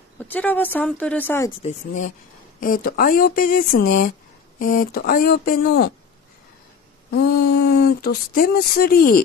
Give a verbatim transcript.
こちらはサンプルサイズですね。えっと、アイオペですね。えっと、アイオペの、うーんと、ステムスリー